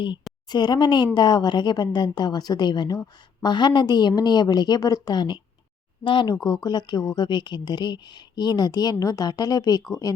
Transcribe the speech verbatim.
ಸೆರೆಮನೆಯಿಂದ ಹೊರಗೆ ಬಂದಂಥ ವಸುದೇವನು ಮಹಾನದಿ ಯಮುನೆಯ ಬಳಿಗೆ ಬರುತ್ತಾನೆ. ನಾನು ಗೋಕುಲಕ್ಕೆ ಹೋಗಬೇಕೆಂದರೆ ಈ ನದಿಯನ್ನು ದಾಟಲೇಬೇಕು ಎಂದು